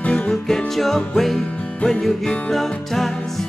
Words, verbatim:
You will get your way when you hypnotize.